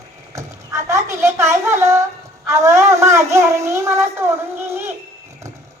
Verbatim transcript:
आता तिले काय झालं? अव माझी हरणी मला सोडून गेली.